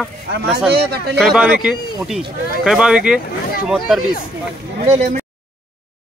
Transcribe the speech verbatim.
कई बावी की कई बावी की चौहत्तर बीस।